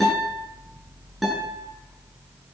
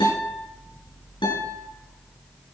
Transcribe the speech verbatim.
(no speech)